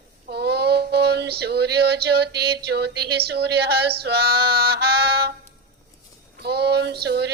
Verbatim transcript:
ओम सूर्यो ज्योतिर्ज्योतिः सूर्यः स्वाहा। ओम सूर्य